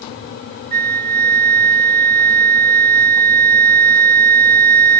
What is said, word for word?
(no speech)